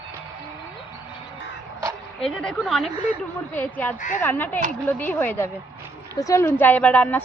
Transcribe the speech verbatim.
এই যে দেখুন অনেকগুলি ডুমুর পেয়েছি, আজকে রান্নাটা এইগুলো দিয়ে হয়ে যাবে। তো চলুন যাই এবার রান্না